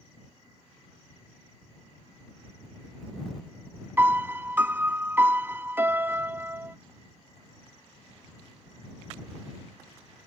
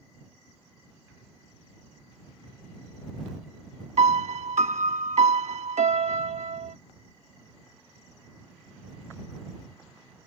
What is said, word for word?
(no speech)